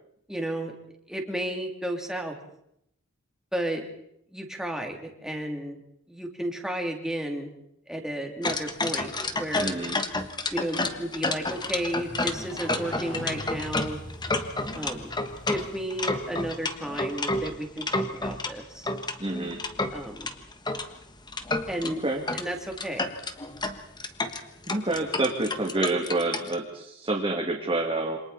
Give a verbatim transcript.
You know, it may go south, but you tried and you can try again at another point where, Mhm. you know, you can be like, okay, this isn't working right now. Um, give me another time that we can talk about this. Mhm. Um, and Okay. and that's okay. Okay, that's definitely some good input. That's something I could try out.